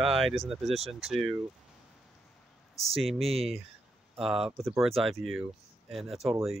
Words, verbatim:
guide is in the position to see me uh, with a bird's eye view in a totally